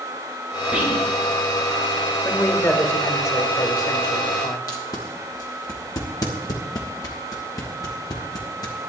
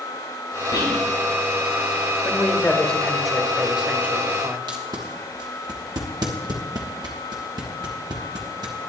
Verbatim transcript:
When we know that you enter very central at the time.